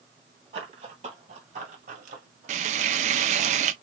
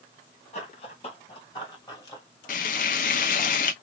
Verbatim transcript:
(no speech)